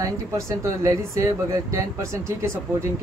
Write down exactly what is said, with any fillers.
ninety percent तो ladies है, मगर टेन परसेंट ठीक है सपोर्टिंग